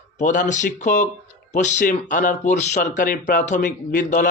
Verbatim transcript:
প্রধান শিক্ষক, পশ্চিম আনারপুর সরকারি প্রাথমিক বিদ্যালয়।